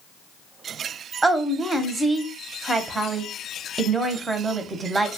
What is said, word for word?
"Oh, Mamsie," cried Polly, ignoring for a moment the delight